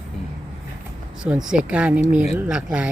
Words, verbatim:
ส่วนเซกานี่มีหลากหลาย